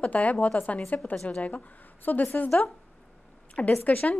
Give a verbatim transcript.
पता है बहुत आसानी से पता चल जाएगा। So this is the discussion